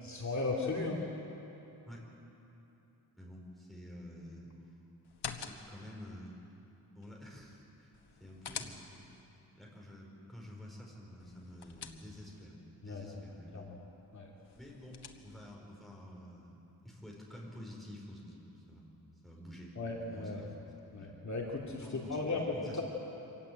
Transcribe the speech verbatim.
Son rêve absolu. Hein. Ouais. Mais bon, c'est euh, quand même. Euh, bon là, c'est un peu. Là, quand je, quand je vois ça, ça me, ça me désespère. désespère. Ouais, ouais. Mais bon, on va, on va, euh, il faut être quand même positif, on se dit. Ça va, ça va bouger. Ouais, ouais, ouais. Bah écoute, je te prends un verre pour ça.